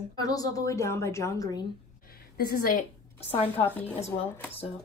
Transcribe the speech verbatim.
Turtles All the Way Down by John Green. This is a signed copy as well, so